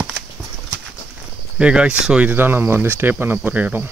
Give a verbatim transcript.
ஏ guys, so இதுதான் நம்ம வந்து ஸ்டே பண்ண போகிற இடம்.